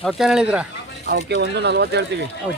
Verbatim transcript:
ಅವಕ್ಕೆ ಏನು ಹೇಳಿದ್ರಾ? ಅವಕ್ಕೆ ಒಂದು ನಲ್ವತ್ತು ಹೇಳ್ತೀವಿ. ಅವು